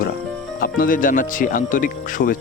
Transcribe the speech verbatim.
আপনাদের জানাচ্ছি আন্তরিক শুভেচ্ছা।